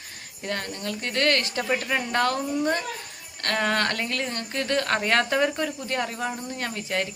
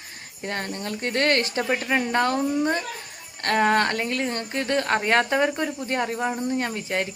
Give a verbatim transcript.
ഇതാണ്. നിങ്ങൾക്കിത് ഇഷ്ടപ്പെട്ടിട്ടുണ്ടാവുമെന്ന് അല്ലെങ്കിൽ നിങ്ങൾക്ക് ഇത് അറിയാത്തവർക്കൊരു പുതിയ അറിവാണെന്ന് ഞാൻ വിചാരിക്കും.